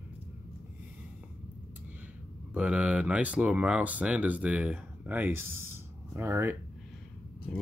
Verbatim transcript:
But uh, nice little mild sand is there. Nice. All right.